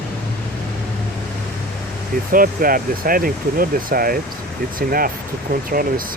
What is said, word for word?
He thought that deciding to not decide, it's enough to control his